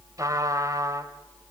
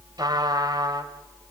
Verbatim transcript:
(no speech)